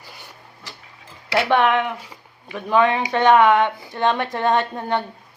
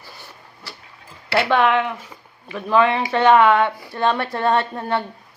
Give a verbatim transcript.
Bye-bye. Good morning sa lahat. Salamat sa lahat na nag